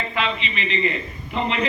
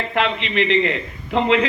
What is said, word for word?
साहब की मीटिंग है तो मुझे